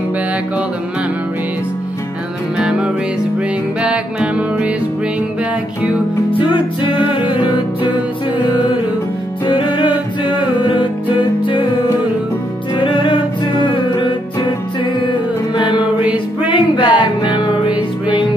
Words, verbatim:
back all the memories, and the memories bring back, memories bring back you. Do do do do do do do do do do. Memories bring back, memories bring